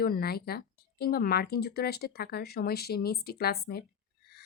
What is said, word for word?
নায়িকা কিংবা মার্কিন যুক্তরাষ্ট্রে থাকার সময় সেই মিষ্টি ক্লাসমেট